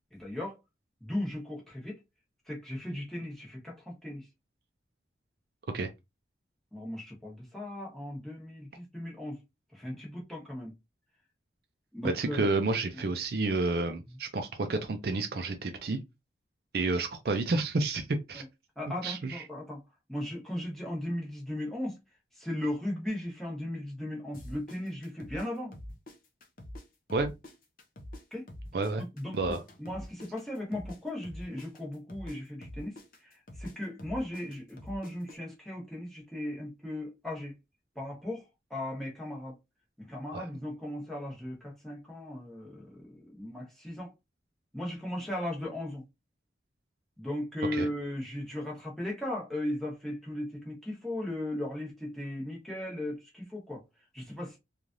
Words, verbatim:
Et d'ailleurs, d'où je cours très vite, c'est que j'ai fait du tennis. J'ai fait quatre ans de tennis. Ok. Alors moi, je te parle de ça en deux mille dix deux mille onze. Ça fait un petit bout de temps quand même. Bah, tu Donc, sais que euh, moi, j'ai fait aussi, euh, je pense, trois quatre ans de tennis quand j'étais petit. Et euh, je cours pas vite. C'est- ouais. Ah, attends, je- je- attends, attends. Moi, je- quand je dis en deux mille dix deux mille onze, c'est le rugby que j'ai fait en deux mille dix deux mille onze. Le tennis, je l'ai fait bien avant. Ouais, Ok? ouais, ouais. Donc, donc, Bah, moi, ce qui s'est passé avec moi, pourquoi je dis je cours beaucoup et j'ai fait du tennis, c'est que moi, j'ai, j'ai- quand je me suis inscrit au tennis, j'étais un peu âgé par rapport à mes camarades. Mes camarades, ouais. ils ont commencé à l'âge de quatre cinq ans, euh, max six ans. Moi, j'ai commencé à l'âge de onze ans. Donc, Ok. euh, j'ai dû rattraper l'écart. Eux, ils ont fait toutes les techniques qu'il faut. Le- leur lift était nickel, euh, tout ce qu'il faut, quoi. Je sais pas si...